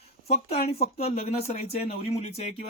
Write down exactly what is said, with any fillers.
फक्त आणि फक्त लग्न सरायचंय, नवरी मुलीचं आहे किंवा